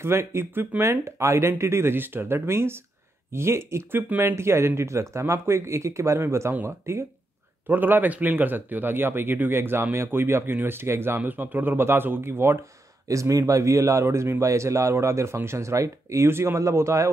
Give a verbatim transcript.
Equipment identity register, that means ये equipment की identity रखता है। मैं आपको एक एक, एक के बारे में बताऊंगा, ठीक है, थोड़ा थोड़ा आप एक्सप्लेन कर सकते हो ताकि आप ए के टी यू के एग्जाम में या कोई भी आपकी यूनिवर्सिटी का एग्जाम है उसमें आप थोड़ा थोड़ा बता सको कि what is mean by V L R, what is mean by H L R, what are their functions, right. A you see का मतलब होता है